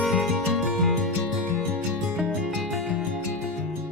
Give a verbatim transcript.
(no speech)